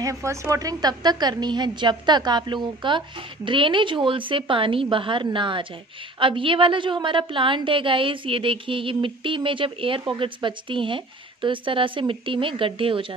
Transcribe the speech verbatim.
है। First watering तब तक करनी है जब तक आप लोगों का ड्रेनेज होल से पानी बाहर ना आ जाए। अब ये वाला जो हमारा प्लांट है गाइस, ये देखिए, ये मिट्टी में जब एयर पॉकेट्स बचती हैं तो इस तरह से मिट्टी में गड्ढे हो जाते हैं।